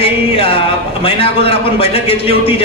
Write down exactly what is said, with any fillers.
काही महिन्या अगोदर आपण बैठक घेतली होती.